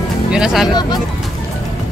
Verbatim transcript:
Yun ang sabi ko.